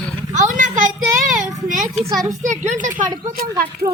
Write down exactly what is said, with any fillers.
అవును నాకైతే స్నేక్ కరుస్తే ఎట్లుంటే పడిపోతాం అట్లా